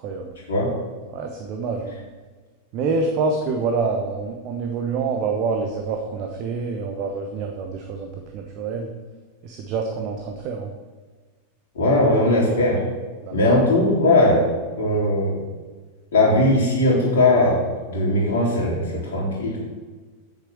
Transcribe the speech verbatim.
incroyable. tu vois. Ouais, c'est dommage. Mais je pense que voilà, en, en évoluant, on va voir les erreurs qu'on a fait et on va revenir vers des choses un peu plus naturelles. Et c'est déjà ce qu'on est en train de faire, hein. Ouais, ouais, on l'espère. Mais en tout, ouais, euh, la vie ici, en tout cas, de migrants, c'est c'est tranquille.